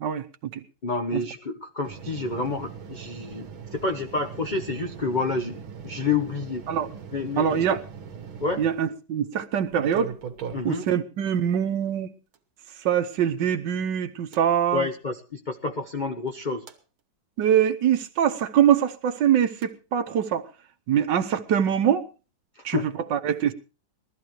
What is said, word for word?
Ah ouais, ok. Non, mais je- comme je dis, j'ai vraiment. j'ai- C'est pas que j'ai pas accroché, c'est juste que voilà, je, je l'ai oublié. Alors, Mais, mais alors il y a, ouais. il y a un- une certaine période où Mhm. c'est un peu mou, ça c'est le début et tout Ouais, il ça. se passe, il se passe pas forcément de grosses choses. Mais il se passe, ça commence à se passer, mais c'est pas trop ça. Mais à un certain moment, tu peux pas t'arrêter.